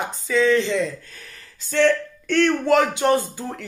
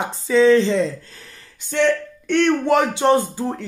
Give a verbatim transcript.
say hey say he what just do